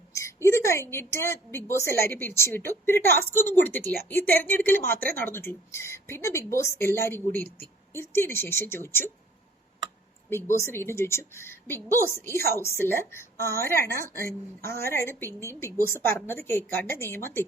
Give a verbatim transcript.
ഇത് കഴിഞ്ഞിട്ട് big boss എല്ലാവരും പിരിച്ചു വിട്ടു. പിന്നെ ടാസ്ക് ഒന്നും കൊടുത്തിട്ടില്ല, ഈ തെരഞ്ഞെടുക്കൽ മാത്രമേ നടന്നിട്ടുള്ളൂ. പിന്നെ ബിഗ് ബോസ് എല്ലാരും കൂടി ഇരുത്തി ഇരുത്തിയതിനു ശേഷം ചോദിച്ചു, ബിഗ് ബോസ് വീണ്ടും ചോദിച്ചു, ബിഗ് ബോസ് ഈ ഹൗസിൽ ആരാണ് ആരാണ് പിന്നെയും ബിഗ് ബോസ് പറഞ്ഞത് കേൾക്കാണ്ട് നിയമം